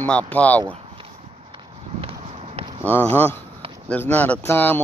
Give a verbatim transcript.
My power. Uh-huh. There's not a time